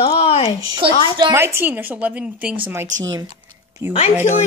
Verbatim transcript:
Gosh. I, my team. There's eleven things on my team. If you I'm killing